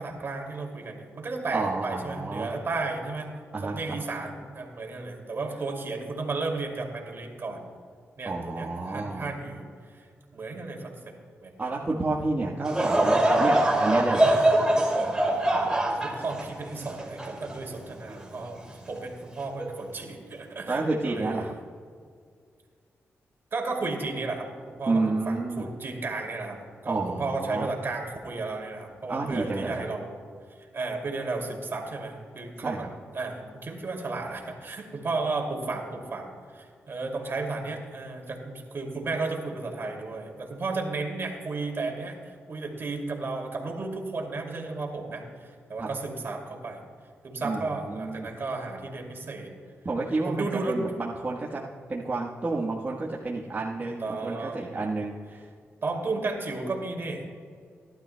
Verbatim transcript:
ภาคกลางที่เราคุยกันเนี่ยมันก็จะแตกออกไปใช่ไหมเหนือและใต้ใช่ไหมสำเนียงอีสานกันเหมือนกันเลยแต่ว่าตัวเขียนคุณต้องมาเริ่มเรียนจากแมนดารินก่อนเนี่ยตัวเนี้ยฮันฮันเหมือนกันเลยคอนเซ็ปต์อ๋อแล้วคุณพ่อพี่เนี่ยก็สอนเนี่ยอันนี้เลยพ่อพี่เป็นที่สอนเลยก็ด้วยสนทนาเพราะผมเป็นคุณพ่อเป็นคนจีนนั่นคือจีนนะก็ก็คุยจีนนี่แหละครับพ่อฝั่งคุยจีนกลางนี่แหละครับคุณพ่อก็ใช้ภาษากลางคุยกับเราเนี่ยนะครับเพราะว่าเพื่อที่จะให้เราเออเพื่อที่เราซึมซับใช่ไหมคือเข้ามาเออคิดคิดว่าฉลาดคุณพ่อก็ปลูกฝังปลูกฝังเออต้องใช้ภาษาเนี้ยเออจะคือคุณแม่ก็จะคุยภาษาไทยด้วยแต่คุณพ่อจะเน้นเนี่ยคุยแต่เนี้ยคุยแต่จีนกับเรากับลูกๆทุกคนนะไม่ใช่เฉพาะผมนะแต่ว่าก็ซึมซับเข้าไปซึมซับก็หลังจากนั้นก็หาที่เรียนพิเศษผมก็คิดว่าดูดูบางคนก็จะเป็นกวางตุ้งบางคนก็จะเป็นอีกอันนึงบางคนก็จะอีกอันนึงตองตุ้งแต้จิ๋วก็มีนี่